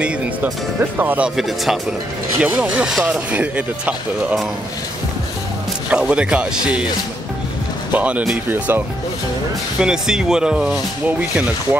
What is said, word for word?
and stuff. Let's start off at the top of the. Yeah, we're gonna we'll start off at, at the top of the um uh, what they call it, sheds, but underneath here. So finna see what uh what we can acquire.